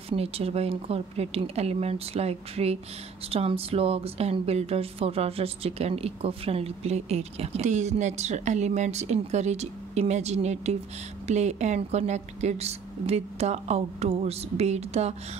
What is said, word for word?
nature by incorporating elements like tree, stumps, logs, and builders for a rustic and eco-friendly play area. These natural elements encourage imaginative play and connect kids with the outdoors, be it the